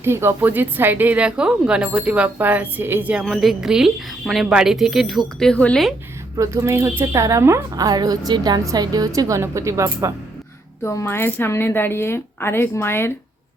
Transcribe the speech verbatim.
ঠিক অপোজিট সাইডেই দেখো গণপতি বাপ্পা আছে। এই যে আমাদের গ্রিল, মানে বাড়ি থেকে ঢুকতে হলে প্রথমেই হচ্ছে তারা মা আর হচ্ছে ডান সাইডে হচ্ছে গণপতি বাপ্পা। তো মায়ের সামনে দাঁড়িয়ে আরেক মায়ের